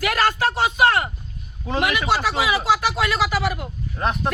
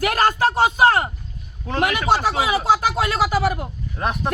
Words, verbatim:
যে রাস্তা করছ মানে কথা কইলে কথা পারবো রাস্তা